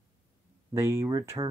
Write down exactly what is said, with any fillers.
They returned